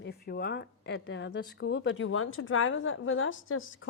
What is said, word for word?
If you are at another school but you want to drive with us, just call